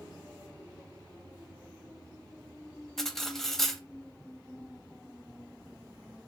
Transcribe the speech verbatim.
(no speech)